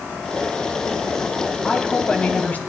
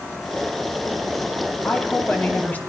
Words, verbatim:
I hope I may never